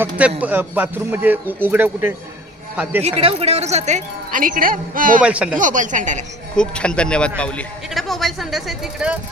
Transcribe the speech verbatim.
फक्त बाथरूम म्हणजे उघड्या कुठे इकडे उघड्यावर जाते आणि इकडे मोबाईल संडास मोबाईल संडास खूप छान. धन्यवाद पावली. इकडे मोबाईल संडास आहे, तिकडे